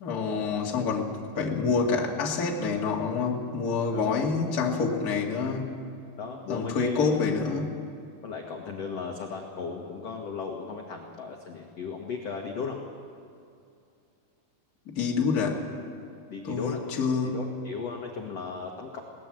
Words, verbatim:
Ồ, xong còn phải mua cả asset này nọ, đúng không? Mua gói trang phục này nữa, Đó, mua xong mấy thuê cốt về cái, nữa. với lại cộng thêm nữa là sao ta, cụ cũng có lâu lâu cũng có mấy thằng gọi là sao nhỉ, kiểu ông biết uh, đi đốt không? Đi đút à? Đi đi đốt Tôi á. chưa. Đi đốt kiểu uh, nói chung là tấm cọc